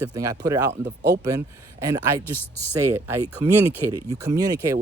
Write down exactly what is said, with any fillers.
collective thing. I put it out in the open and I just say it. I communicate it. You communicate